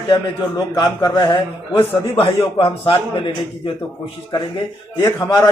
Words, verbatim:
में जो लोग काम कर रहे हैं वो सभी भाइयों को हम साथ में लेने की जो तो कोशिश करेंगे। एक हमारा